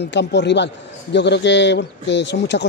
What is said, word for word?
en campo rival. Yo creo que, bueno, que son muchas cosas